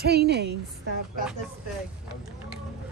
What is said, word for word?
teenies. They've got this big.